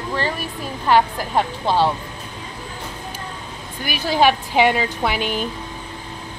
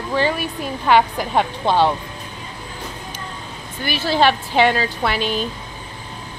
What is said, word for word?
Rarely seen packs that have twelve. So we usually have ten or twenty.